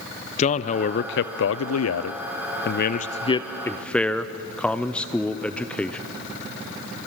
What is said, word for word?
John, however, kept doggedly at it and managed to get a fair, common school education.